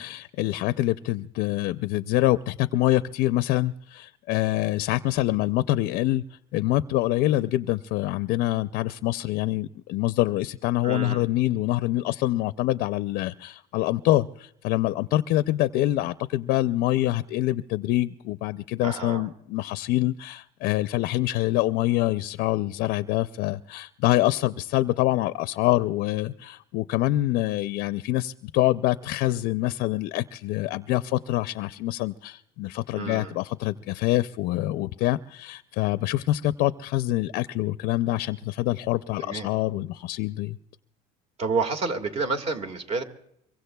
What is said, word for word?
الحاجات اللي بتت بتتزرع وبتحتاج مَيّة كتير مثلًا، آآ ساعات مثلًا لمّا المطر يقِل، المَيّة بتبقى قليلة جدًا ف عندنا أنت عارف في مصر يعني المصدر الرئيسي بتاعنا هو نهر إمم. النيل، ونهر النيل أصلًا مُعتمد على ال على الأمطار، فلمّا الأمطار كده تبدأ تقِل أعتقد بقى المَيّة هتقِل بالتدريج، وبعد كده مثلًا أها. المحاصيل آآ الفلاحين مش هيلاقوا مَيّة يزرعوا الزرع ده، فده هيأثّر بالسلب طبعًا على الأسعار، و وكمان يعني في ناس بتقعد بقى تخزّن مثلًا الأكل قبليها بفترة عشان عارفين مثلًا إن الفترة الجاية إمم. هتبقى فترة جفاف و وبتاع، فباشوف ناس كده بتقعد تخزّن الأكل والكلام ده عشان تتفادى الحوار بتاع تمام. الأسعار والمحاصيل ديّة. طب هو حصل قبل كده مثلًا بالنسبة لك